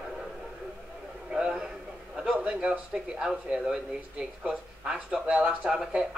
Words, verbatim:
Uh, I don't think I'll stick it out here though in these digs, because I stopped there last time I came.